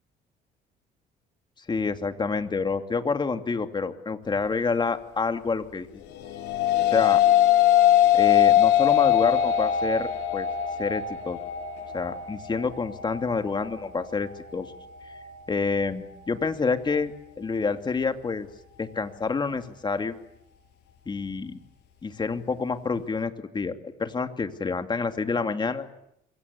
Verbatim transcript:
Sí, exactamente, bro. Estoy de acuerdo contigo, pero me gustaría agregar algo a lo que dijiste. O sea, eh, no solo madrugar nos va a hacer, pues, ser exitosos. O sea, ni siendo constante madrugando nos va a hacer exitosos. Eh, yo pensaría que lo ideal sería, pues, descansar lo necesario y, y ser un poco más productivo en nuestros días. Hay personas que se levantan a las seis de la mañana